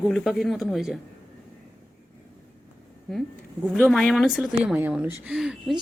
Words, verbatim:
গুবলু পাখির মতন হয়ে যা। হুম, গুবলুও মায়া মানুষ ছিল, তুইও মায়া মানুষ।